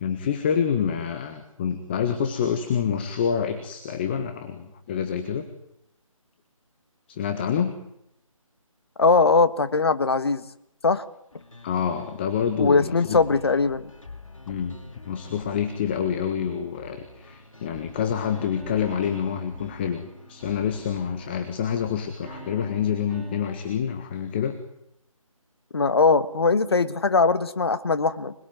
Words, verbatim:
كان في فيلم آه، كنت عايز اخشه اسمه المشروع اكس تقريبا او حاجه زي كده. سمعت عنه؟ اه اه بتاع كريم عبد العزيز صح. اه ده برضو وياسمين مصروف. صبري تقريبا. مم. مصروف عليه كتير قوي قوي، ويعني كذا حد بيتكلم عليه ان هو هيكون حلو، بس انا لسه مش عارف، بس انا عايز اخشه بصراحه. تقريبا هينزل يوم اتنين وعشرين او حاجه كده. ما اه هو ينزل في العيد، في حاجه برضه اسمها احمد واحمد.